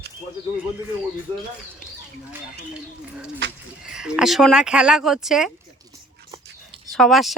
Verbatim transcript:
আর সোনা খেলা করছে সবার সাথে।